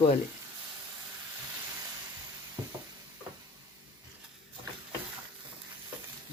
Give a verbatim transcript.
కలుపుకోవాలి.